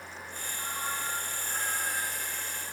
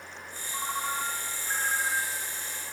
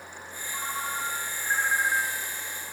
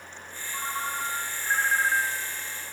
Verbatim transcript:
(no speech)